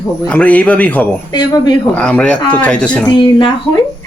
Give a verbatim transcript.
হবে, আমরা এইভাবেই হব, এইভাবেই হব। আমরা এত চাইতেছি না, যদি না হয়